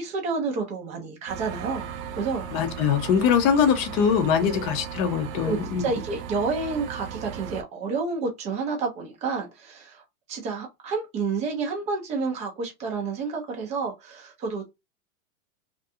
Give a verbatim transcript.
수련으로도 많이 가잖아요. 그래서 맞아요. 종교랑 상관없이도 많이들 네. 가시더라고요 또. 그 진짜 음. 이게 여행 가기가 굉장히 어려운 곳 중 하나다 보니깐 진짜 한 '인생에 한 번쯤은 가고 싶다.'라는 생각을 해서 저도